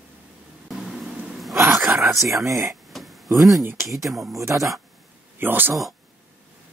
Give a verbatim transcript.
わからずやめ。うぬに聞いても無駄だ。よそう。